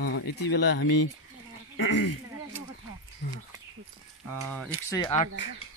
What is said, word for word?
यति बेला हामी एक सय आठ